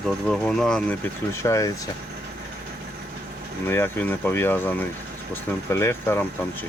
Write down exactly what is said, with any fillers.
До двигуна не підключається, ніяк він не пов'язаний з пустим колектором там чи